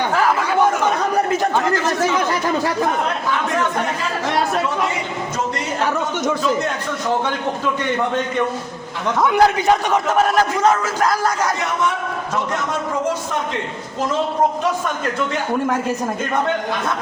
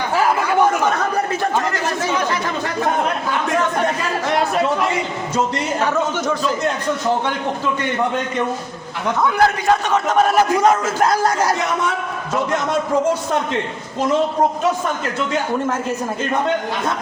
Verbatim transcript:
যদি একজন সহকারী পক্ষকে এভাবে কেউ হামলার বিচার তো করতে পারে না, ফুলার উড়িতে হামলা গায় আমার যদি আমার প্রভোস্ট স্যারকে কোনো প্রক্টর স্যারকে যদি উনি মার খেয়েছেন এইভাবে